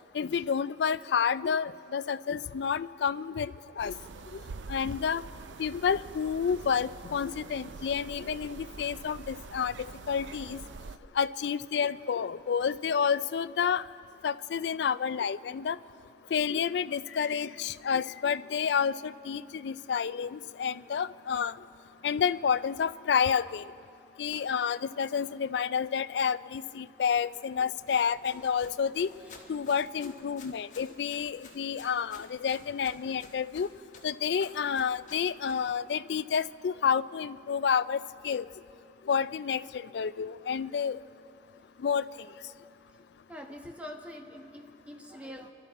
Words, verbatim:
If we don't work hard, the, the success not come with us. And the people who work consistently and even in the face of dis, uh, difficulties achieves their go- goals, they also the success in our life. And the failure may discourage us, but they also teach resilience and the uh, and the importance of try again. Ki, uh, this lessons remind us that every setbacks in a step and also the towards improvement. If we we uh, reject in any interview, so they uh, they uh, they teach us to how to improve our skills for the next interview and uh, more things. Yeah, this is also if, if, if it's real